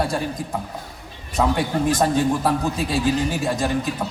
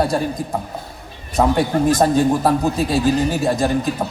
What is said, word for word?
Ajarin kitab, sampai kumisan jenggotan putih kayak gini ini diajarin kitab.